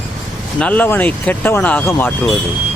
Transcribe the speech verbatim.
நல்லவனை கெட்டவனாக மாற்றுவது.